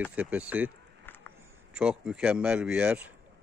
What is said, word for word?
Tepesi çok mükemmel bir yer.